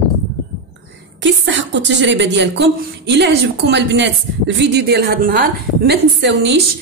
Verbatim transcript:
كيستحقوا التجربه ديالكم. الا عجبكم البنات الفيديو ديال هذا النهار ما تنساونيش